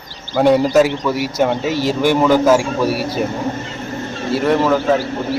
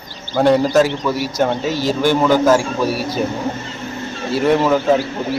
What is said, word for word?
మనం ఎన్నో తారీఖు పొదిగించామంటే ఇరవై మూడో తారీఖు పొదిగించాము. ఇరవై మూడో తారీఖు పొదిగి